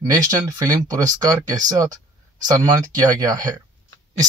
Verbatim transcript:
National film पुरस्कार के साथ सम्मानित किया गया है।